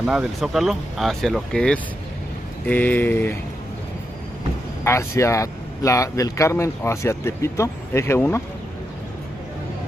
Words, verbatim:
del Zócalo hacia lo que es eh, hacia la del Carmen o hacia Tepito, eje uno.